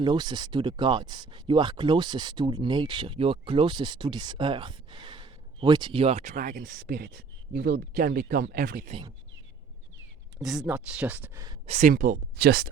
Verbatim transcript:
closest to the gods. You are closest to nature. You are closest to this earth. With your dragon spirit, you will can become everything. This is not just simple, just